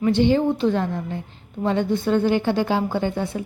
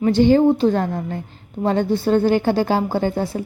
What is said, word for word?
म्हणजे हे उतू जाणार नाही. तुम्हाला दुसरं जर एखादं काम करायचं असेल